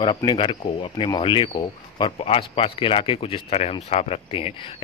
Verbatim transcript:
और अपने घर को, अपने मोहल्ले को और आसपास के इलाके को जिस तरह हम साफ रखते हैं